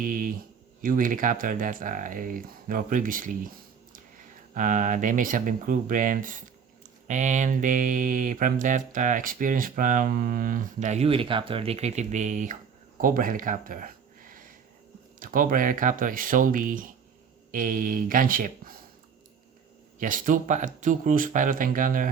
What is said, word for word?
U helicopter that uh, I know previously. Uh, they may have improved brands, and they from that uh, experience from the U helicopter, they created the Cobra helicopter. The Cobra helicopter is solely a gunship. Just two, two crews, pilot and gunner.